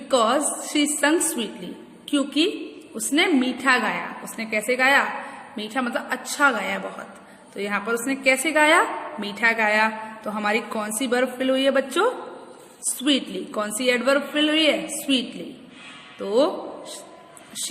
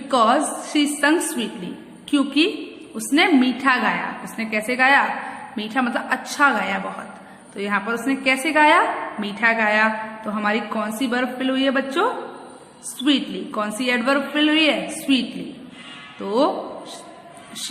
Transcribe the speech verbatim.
Because she संग sweetly, क्योंकि उसने मीठा गाया। उसने कैसे गाया? मीठा मतलब अच्छा गाया बहुत। तो यहाँ पर उसने कैसे गाया? मीठा गाया। तो हमारी कौन सी वर्ब फिल हुई है बच्चों? स्वीटली। कौन सी एडवर्ब फिल हुई है? स्वीटली। तो